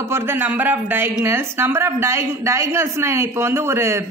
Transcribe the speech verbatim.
for the number of diagonals. Number of diag diagonals na இப்போ வந்து ஒரு